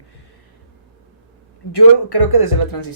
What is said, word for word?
Yo creo que desde la transición